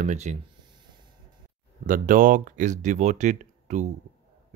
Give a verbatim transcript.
Imaging. The dog is devoted to